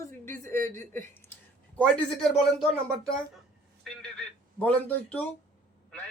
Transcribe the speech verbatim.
কয় ডিজিটের বলেন তো নাম্বারটা? তিন ডিজিট বলেন তো একটু।